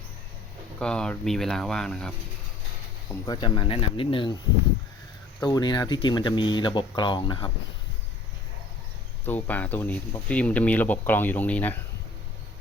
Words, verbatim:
ก็มีเวลาว่างนะครับผมก็จะมาแนะนำนิดนึงตู้นี้นะครับที่จริงมันจะมีระบบกรองนะครับตู้ปลาตู้นี้ที่จริงมันจะมีระบบกรองอยู่ตรงนี้นะ